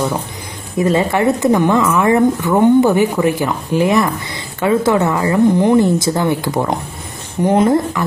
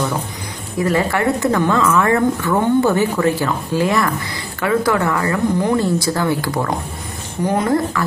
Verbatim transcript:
வரும். இதில் கழுத்து நம்ம ஆழம் ரொம்பவே குறைக்கிறோம் இல்லையா? கழுத்தோட ஆழம் மூணு இன்ச்சு தான் வைக்க போகிறோம். மூணு